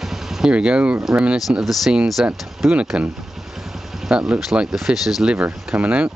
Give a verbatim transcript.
Here we go, reminiscent of the scenes at Bunaken. That looks like the fish's liver coming out.